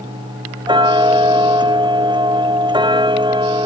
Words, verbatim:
(no speech)